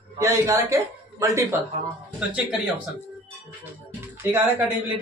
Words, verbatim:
या ग्यारह के मल्टीपल। तो चेक करिए ऑप्शन ग्यारह का डिविजिबिलिटी